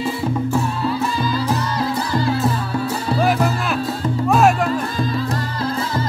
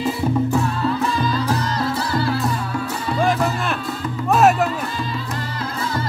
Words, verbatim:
Ôi con à, ôi con à.